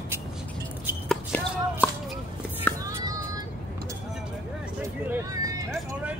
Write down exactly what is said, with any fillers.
Already.